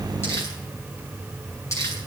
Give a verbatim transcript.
(no speech)